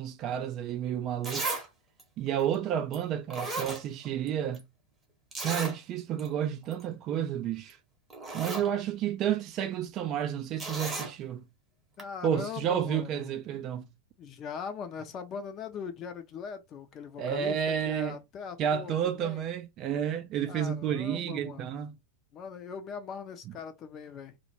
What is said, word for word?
uns caras aí meio malucos. E a outra banda, cara, que eu assistiria... Cara, é difícil porque eu gosto de tanta coisa, bicho. Mas eu acho que thirty Seconds to Mars, não sei se você já assistiu. Caramba, Pô, se tu já ouviu, mano. Quer dizer, perdão. Já, mano, essa banda não é do Jared Leto, aquele vocalista é... que é até ator, que é ator também. também. É, ele Caramba, fez o Coringa mano. e tal. Mano, eu me amarro nesse cara também, velho.